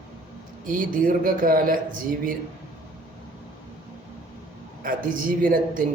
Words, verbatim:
ഈ ദീർഘകാല ജീവി അതിജീവനത്തിൻ്റെ